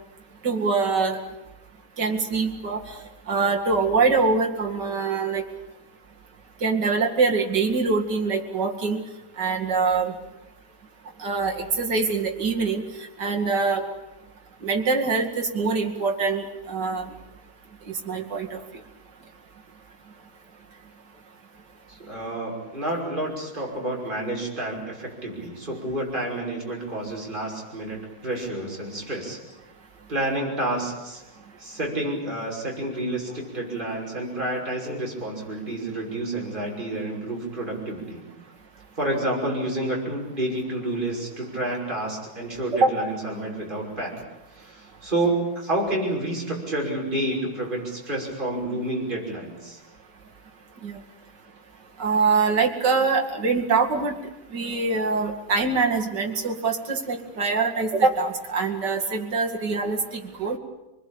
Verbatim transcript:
to uh, can sleep uh, uh, to avoid or overcome uh, like can develop a re- daily routine like walking and uh, uh, exercise in the evening and uh, mental health is more important uh, is my point of view. Uh, now let's talk about manage time effectively. So poor time management causes last minute pressures and stress. Planning tasks, setting uh, setting realistic deadlines, and prioritizing responsibilities reduce anxiety and improve productivity. For example, using a to- daily to-do list to track tasks ensure deadlines are met without panic. So how can you restructure your day to prevent stress from looming deadlines? Yeah. Uh, like uh, when talk about we uh, time management, so first is like prioritize the task and uh, set the realistic goal